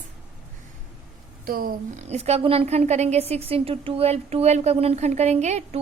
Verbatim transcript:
तो इसका गुणनखंड करेंगे सिक्स इंटू ट्वेल्व, ट्वेल्व का गुणनखंड करेंगे टू